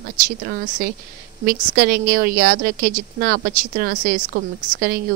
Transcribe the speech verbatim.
अच्छी तरह से मिक्स करेंगे और याद रखें जितना आप अच्छी तरह से इसको मिक्स करेंगे